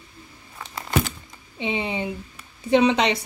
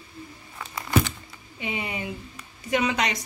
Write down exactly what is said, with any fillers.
And dito naman tayo sa